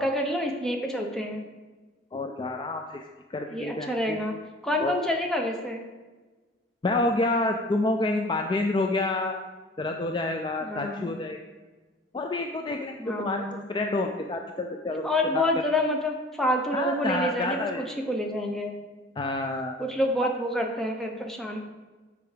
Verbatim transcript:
का कर लो, इस यहीं पे चलते हैं। और क्या, आराम से स्पीकर भी ये ले अच्छा जाएंगे। रहेगा। कौन कौन और चलेगा वैसे? मैं हो गया, तुम हो गई, पार्वेंद्र हो गया, शरद हो जाएगा, साक्षी हो हाँ जाएगी। और भी एक दो देख लेंगे जो तुम्हारे कुछ हाँ। फ्रेंड हो, उनके साथ भी चल सकते हैं अगर और उनको ना बहुत अगर। ज्यादा मतलब फालतू हाँ लोगों को नहीं ले हाँ, जाएंगे, ज्यादा बस भी कुछ नहीं। ही को ले जाएंगे। हाँ। कुछ लोग बहुत वो करते हैं फिर परेशान।